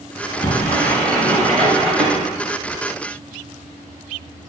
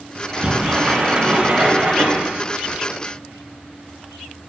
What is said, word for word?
(no speech)